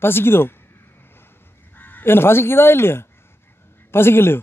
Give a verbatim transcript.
பசிக்குதோ? என்ன பசிக்குதா இல்லையா? பசிக்கலையோ?